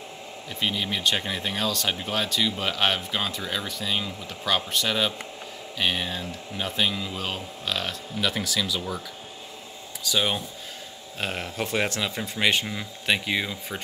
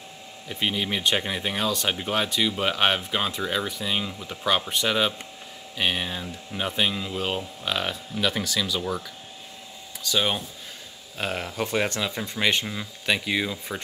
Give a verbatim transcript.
If you need me to check anything else, I'd be glad to, but I've gone through everything with the proper setup, and nothing will, uh, nothing seems to work. So uh, hopefully that's enough information. Thank you for